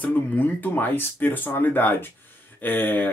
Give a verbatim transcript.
mostrando muito mais personalidade. É,